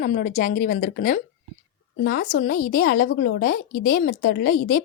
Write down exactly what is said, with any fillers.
நம்மளோட ஜாங்கிரி வந்திருக்குன்னு. நான் சொன்ன இதே அளவுகளோட இதே மெத்தடில் இதே